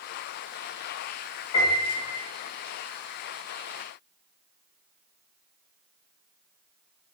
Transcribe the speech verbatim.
(no speech)